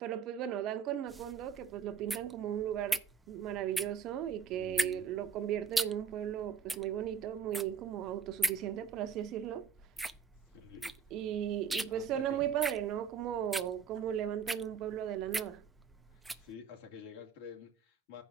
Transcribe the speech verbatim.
Pero pues bueno, dan con Macondo, que pues lo pintan como un lugar maravilloso y que lo convierten en un pueblo pues muy bonito, muy como autosuficiente, por así decirlo. Y, y pues suena muy padre, ¿no? Como, como levantan un pueblo de la nada. Sí, hasta que llega el tren